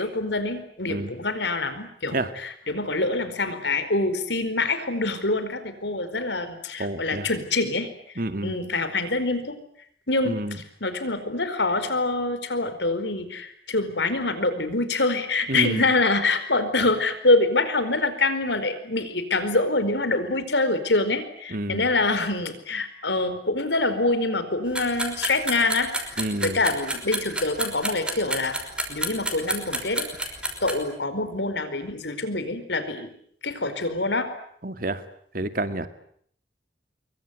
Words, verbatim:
công dân ấy, điểm ừ. cũng gắt gao lắm, kiểu yeah. nếu mà có lỡ làm sao một cái ừ xin mãi không được luôn, các thầy cô rất là oh, gọi là yeah. chuẩn chỉnh ấy, ừ, ừ. Ừ, phải học hành rất nghiêm túc. Nhưng ừ. nói chung là cũng rất khó cho cho bọn tớ, thì trường quá nhiều hoạt động để vui chơi, ừ. thành ra là bọn tớ vừa bị bắt học rất là căng nhưng mà lại bị cám dỗ vào những hoạt động vui chơi của trường ấy, ừ. thế nên là uh, cũng rất là vui nhưng mà cũng uh, stress ngang á. ừ. Với cả bên trường tớ còn có một cái kiểu là nếu như mà cuối năm tổng kết ấy, cậu có một môn nào đấy bị dưới trung bình ấy là bị kích khỏi trường luôn á. Ồ, thế à? Thế thì căng nhỉ.